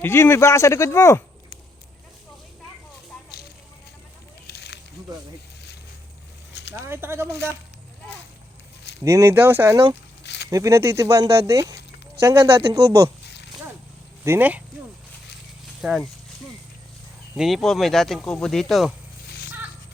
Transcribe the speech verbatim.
Si Jimmy, baka sa likod mo. Bakit? Nakakita ka gamangga? Dinig daw sa ano? May pinatitibaan dati. Saan ka dating kubo? Saan? Dine? Yun. Saan? Yun. Dini po, may dating kubo dito.